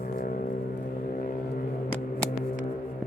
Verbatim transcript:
(no speech)